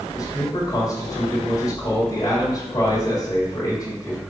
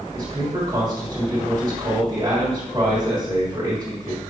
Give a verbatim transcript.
His paper constituted what is called the Adams Prize Essay for eighteen fifty.